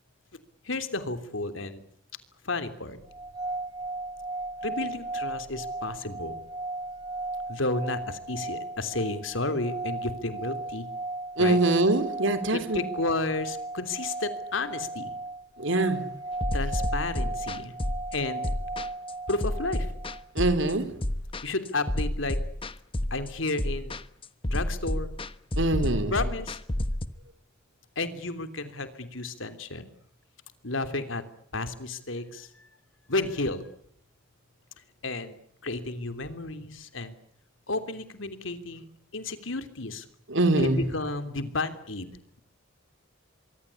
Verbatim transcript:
Here's the hopeful and funny part. Rebuilding trust is possible, though not as easy as saying sorry and gifting milk tea, right? Mm-hmm. Yeah, It definitely. requires consistent honesty, Yeah. transparency, and proof of life. Mm-hmm. You should update like I'm here in drugstore, Mm-hmm. promise, and humor can help reduce tension. Laughing at past mistakes when healed, and creating new memories and openly communicating insecurities can Mm-hmm. become the band aid